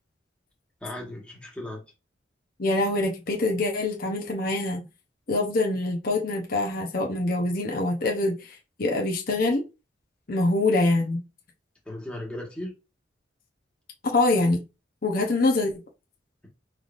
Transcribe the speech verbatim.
عادي مفيش مشكلة عادي. يا لهوي، انا كمية الرجالة اللي اتعاملت معاها رافضة ان البارتنر بتاعها سواء متجوزين او وات ايفر يبقى بيشتغل، مهولة يعني. اتعاملتي مع رجالة كتير؟ اه يعني وجهات النظر.